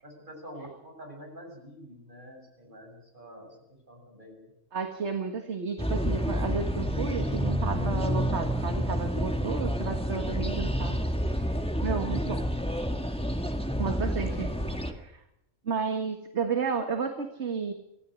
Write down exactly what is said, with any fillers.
Mas o pessoal gosta quando tá bem mais vazio, né? Tem mais essa, essa questão também, né? Aqui é muito assim. E tipo assim, a cidade que eu fui não tava lotado, sabe? Tava gostoso, você vai fazer outra vez, meu, gosto bastante. Mas, Gabriel, eu vou ter que